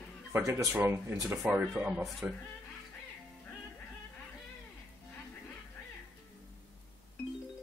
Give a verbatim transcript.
If I get this wrong, into the fiery pit I'm off to.